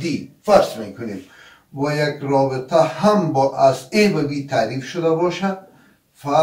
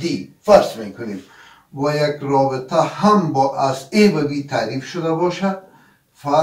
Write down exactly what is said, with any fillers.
دی فرض میکنیم با یک رابطه هم با از ای و بی تعریف شده باشه